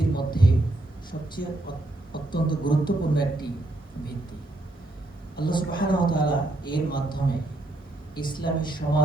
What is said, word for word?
এর মধ্যে সবচেয়ে অত্যন্ত গুরুত্বপূর্ণ একটি ভিত্তি। আল্লাহ সুবহানাহু ওয়া তাআলা এর মাধ্যমে ইসলামী সমাজ